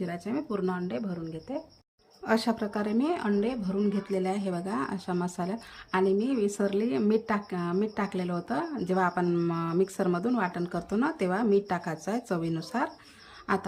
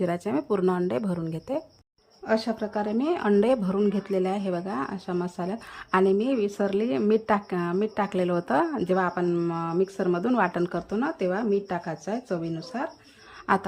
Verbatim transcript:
शिराचे मी पूर्ण अंडे भरून घेते। अशा प्रकारे मी अंडे भरून घेतलेले आहे हे बघा अशा मसाल्यात। आणि मी विसरली मीठ टाक मीठ टाकलेलं होतं, जेव्हा आपण मिक्सरमधून वाटण करतो ना तेव्हा मीठ टाकायचं आहे चवीनुसार। आता